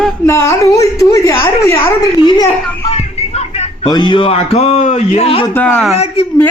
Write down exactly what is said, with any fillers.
ನಾನು ಇದು ಯಾರು ಯಾರು ನೀವೇ. ಅಯ್ಯೋ ಅಕ್ಕ ಏನ್ ಗೊತ್ತಾ